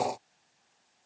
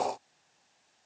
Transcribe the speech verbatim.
(no speech)